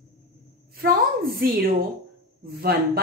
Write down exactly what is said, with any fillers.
From zero, one by